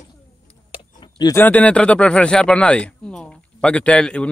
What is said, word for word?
¿Y usted no tiene trato preferencial para nadie? No. Para que usted